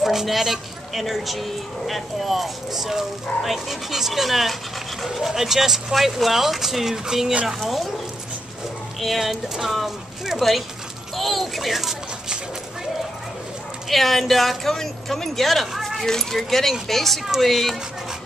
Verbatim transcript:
frenetic energy at all. So I think he's going to adjust quite well to being in a home. And, um, come here, buddy. Oh, come here. And uh, come and come and get him. You're you're getting basically